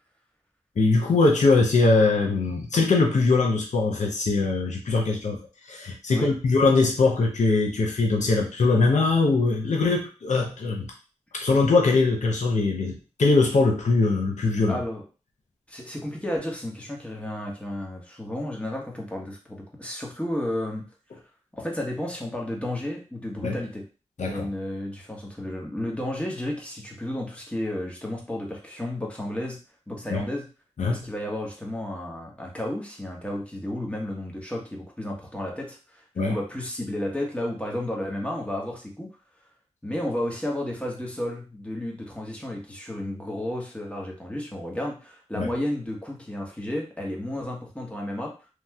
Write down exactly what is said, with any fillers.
Et du coup, euh, tu vois, c'est euh, c'est lequel le plus violent de sport en fait? C'est, euh, j'ai plusieurs questions. C'est quoi Oui. le plus violent des sports que tu, as- tu as fait? Donc c'est la- plutôt le M M A ou le- le- euh, euh, selon toi, quel est, le- quels sont les, les- quel est le sport le plus, euh, le plus violent? Alors, c'est c'est compliqué à dire, c'est une question qui revient, qui revient souvent en général quand on parle de sport de combat. Surtout, euh, en fait, ça dépend si on parle de danger ou de Ouais, brutalité. Il y a d'accord. une euh, différence entre les deux. Le danger, je dirais qu'il se situe plutôt dans tout ce qui est euh, justement sport de percussion, boxe anglaise, boxe Ouais. thaïlandaise, parce Hein. qu'il va y avoir justement un, un K O, s'il y a un K O qui se déroule, ou même le nombre de chocs qui est beaucoup plus important à la tête. Du coup, on Ouais. va plus cibler la tête, là où par exemple dans le M M A, on va avoir ses coups, mais on va aussi avoir des phases de sol, de lutte, de transition, et qui sur une grosse large étendue, si on regarde, la Ouais. moyenne de coups qui est infligée, elle est moins importante en M M A